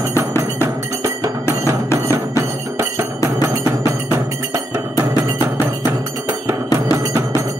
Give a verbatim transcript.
(no speech)